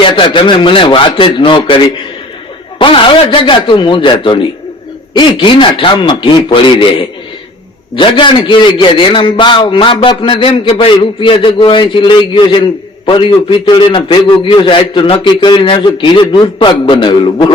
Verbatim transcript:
હતા, તમે મને વાત જ ન કરી. પણ હવે જગા તું મૂંઝાતો નહીં, એ ઘીના ઠામમાં ઘી પડી રહે. જગાને કીરે ગયા એના મા બાપ ને તેમ કે ભાઈ રૂપિયા જગો અહીંથી લઈ ગયો છે, પરિયું પિત્તળ એના ભેગું ગયો છે, આજ તો નક્કી કરીને કીરે દૂધ પાક બનાવેલું. બોલો